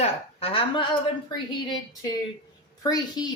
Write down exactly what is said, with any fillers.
So I have my oven preheated to preheat